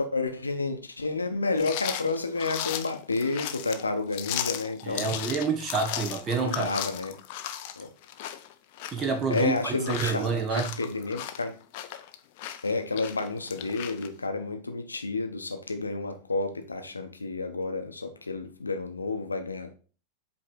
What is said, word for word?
Argentina é melhor que a França ganhar com o Mbappé, com o Tartaruga ainda, né? Então, é, ele é muito chato, o Mbappé não, cara. Ah, né? O que, que ele aprontou no Paris Saint-Germain lá? É, aquela bagunça dele, o cara é muito metido, só porque ganhou uma Copa e tá achando que agora, só porque ele ganhou novo, vai ganhar